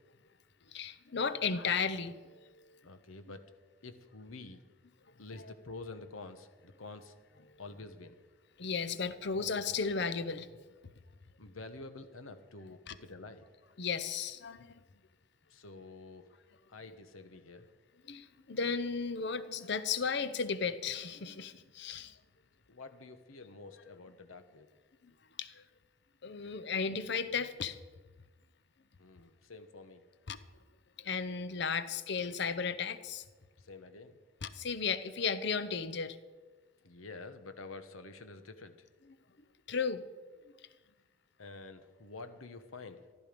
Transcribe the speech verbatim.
Not entirely. Okay, but if we list the pros and the cons, the cons always win. Yes, but pros are still valuable. Valuable enough to keep it alive. Yes. So I disagree here. Then what? That's why it's a debate. What do you fear most about the dark web? Um, identify theft Hmm, same for me. and large scale cyber attacks. Same again. See, we, if we agree on danger. Yes, but our solution is different. True. And what do you find